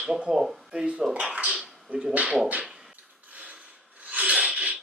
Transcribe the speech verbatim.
넣고 페이스업 이렇게 넣고